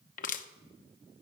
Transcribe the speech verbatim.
(no speech)